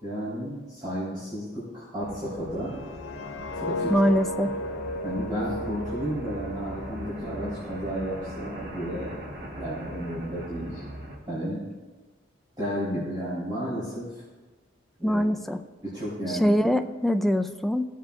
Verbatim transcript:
Yani saygısızlık had safhada, trafik. Maalesef. Hani ben kurtulayım da yani arkamdaki araç kaza yapsın bile yani umurumda değil. Hani der gibi yani maalesef. Maalesef. Birçok yani. Şeye ne diyorsun?